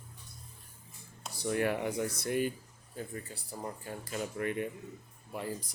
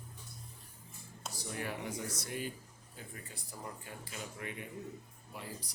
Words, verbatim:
So yeah, as I said, every customer can calibrate it by himself.